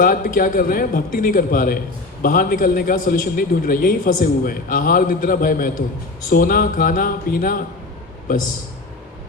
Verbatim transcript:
बात पे क्या कर रहे हैं, भक्ति नहीं कर पा रहे हैं, बाहर निकलने का सोल्यूशन नहीं ढूंढ रहे, यही फंसे हुए हैं। आहार निद्रा भय मैथुन, सोना खाना पीना, बस